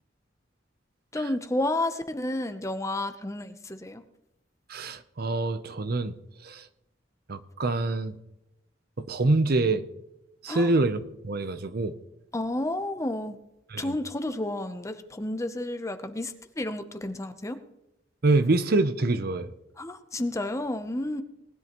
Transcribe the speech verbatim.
좀 좋아하시는 영화 장르 있으세요? 어, 저는 약간 범죄 스릴러 이런 거 좋아해가지고 어, 전, 네, 저도 좋아하는데 범죄 스릴러 약간 미스터리 이런 것도 괜찮으세요? 네, 미스테리도 되게 좋아해요. 아, 진짜요? 음.